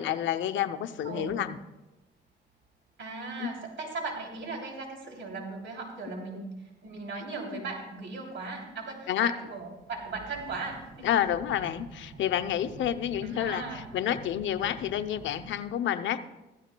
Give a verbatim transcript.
lại là gây ra một cái sự hiểu lầm. Ừm. À, s tại sao bạn lại nghĩ là gây ra cái sự hiểu lầm đối với họ? Kiểu là mình mình nói nhiều với bạn người yêu quá à? À, quên, bạn Đó. của bạn của bạn thân quá à? Ờ, đúng rồi bạn. Thì bạn nghĩ xem ví dụ như là À. mình nói chuyện nhiều quá thì đương nhiên bạn thân của mình á